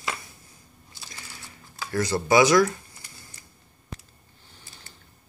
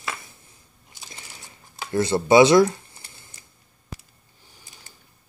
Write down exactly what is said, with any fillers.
Here's a buzzer.